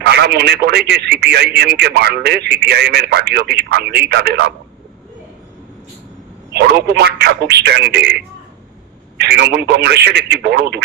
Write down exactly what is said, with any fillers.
তারা মনে করে যে সিপিআইএম কে মারলে সিপিআইএম এর পার্টি অফিস ভাঙলেই তাদের আমল। হরকুমার ঠাকুর স্ট্যান্ডে তৃণমূল কংগ্রেসের একটি বড়